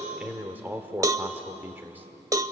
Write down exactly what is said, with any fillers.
Android was all four classical features.